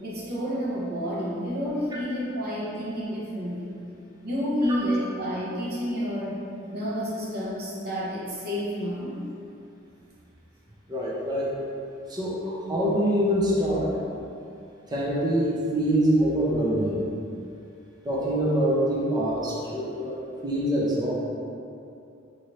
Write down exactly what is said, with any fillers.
It's stored in our body. You don't heal it by thinking differently. You heal it by teaching your nervous systems that it's safe now. Right. Like, so how do you even start? Therapy feels overwhelming. Talking about the past uh, feels exhausting.